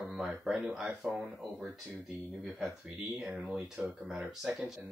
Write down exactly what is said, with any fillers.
from my brand new iPhone over to the NuviaPad three D, and it only took a matter of seconds. And